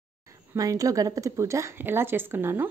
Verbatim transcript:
మా ఇంట్లో గణపతి పూజ ఎలా చేసుకున్నానో